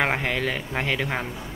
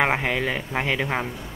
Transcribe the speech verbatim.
là hệ là hệ điều hành.